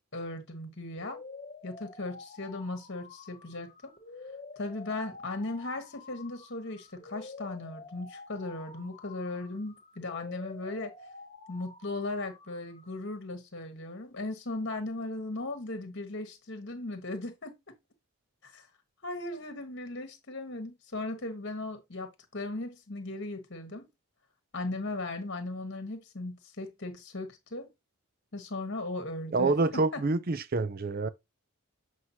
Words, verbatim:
ördüm güya. Yatak örtüsü ya da masa örtüsü yapacaktım. Tabii ben annem her seferinde soruyor işte kaç tane ördün, şu kadar ördüm, bu kadar ördüm. Bir de anneme böyle mutlu olarak böyle gururla söylüyorum. En sonunda annem aradı, ne oldu dedi, birleştirdin mi dedi. Hayır dedim, birleştiremedim. Sonra tabii ben o yaptıklarımın hepsini geri getirdim. Anneme verdim. Annem onların hepsini tek tek söktü ve sonra o Ya ördü. o da çok büyük işkence ya.